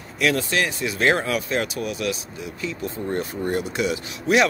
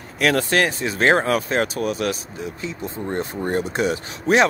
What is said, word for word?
in a sense, is very unfair towards us, the people, for real, for real, because we have